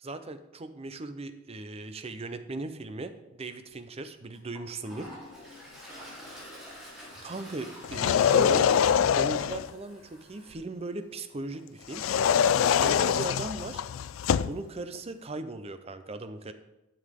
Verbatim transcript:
Zaten çok meşhur bir e, şey yönetmenin filmi. David Fincher. Bili duymuşsundur. Kanka e, oyuncular falan da çok iyi. Film böyle psikolojik bir film. Bir adam var. Bunun karısı kayboluyor kanka. Adamın karısı.